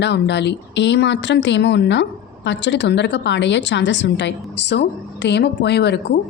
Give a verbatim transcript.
ఉండాలి. ఏమాత్రం తేమ ఉన్నా పచ్చడి తొందరగా పాడయ్యే ఛాన్సెస్ ఉంటాయి. సో తేమ పోయే వరకు